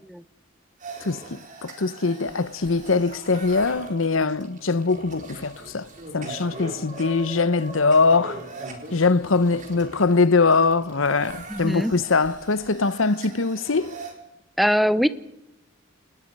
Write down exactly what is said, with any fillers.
Mmh. Tout ce qui pour tout ce qui est activité à l'extérieur, mais heu, j'aime beaucoup, beaucoup faire tout ça. Ça me change les idées, j'aime être dehors, j'aime promener me promener dehors, heu, j'aime Mmh. beaucoup ça. Toi, est-ce que tu en fais un petit peu aussi? Heu, oui.